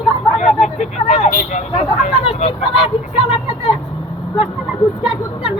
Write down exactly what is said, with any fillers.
বাংলাদেশ ঠিক করে বাংলাদেশ ঠিক করে ইনশাআল্লাহ আপনাদের দশ টাকা গুছকা গুছকা